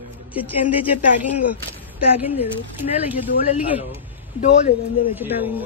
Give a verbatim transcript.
ਇਹਦੇ ਚ packing packing ਦੇ ਦਿਓ। ਕਿੰਨੇ ਲਈਏ? ਦੋ ਲੈ ਲਈਏ? दो दे देंगे पैकिंग।